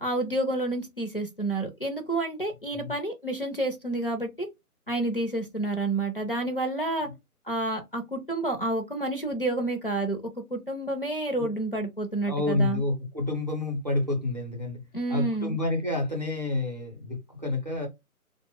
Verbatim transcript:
ఆ ఉద్యోగంలో నుంచి తీసేస్తున్నారు. ఎందుకు అంటే ఈయన పని మిషన్ చేస్తుంది గాబట్టి ఆయన్ని తీసేస్తున్నారనమాట. దానివల్ల ఆహ్, ఆ కుటుంబం ఆ ఒక్క మనిషి ఉద్యోగమే కాదు. ఒక కుటుంబమే హ్మ్. రోడ్డున పడిపోతున్నట్టు కదా! అవును. ఒక కుటుంబము పడిపోతుంది. ఎందుకంటే, ఆ హ్మ్. కుటుంబానికి అతనే దిక్కు కనుక